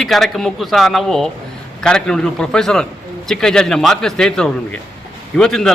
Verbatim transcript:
ಈ ಕಾರ್ಯಕ್ರಮಕ್ಕೂ ಸಹ ನಾವು ಕಾರ್ಯಕ್ರಮ ಪ್ರೊಫೆಸರ್ ಚಿಕ್ಕ ಜಾಜಿನ ಮಾತಿನ ಸ್ನೇಹಿತರು ನಮಗೆ ಇವತ್ತಿಂದ